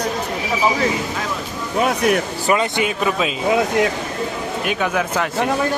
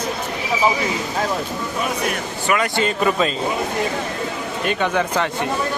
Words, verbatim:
सोळाशे एक सोळाशे एक रुपये सोळाशे एक एक हजार सहाशे